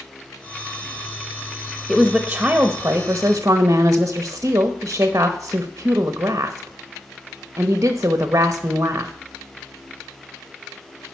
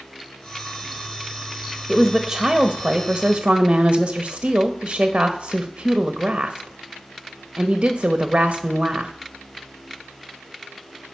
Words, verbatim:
It was but child's play for so strong a man as Mister Steele to shake off so futile a grasp, and he did so with a rasping laugh.